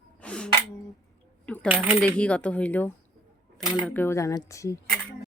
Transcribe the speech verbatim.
তো এখন দেখি কত হইল, তোমাদেরকেও জানাচ্ছি।